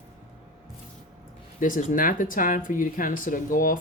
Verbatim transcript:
This is not the time for you to kind of sort of go off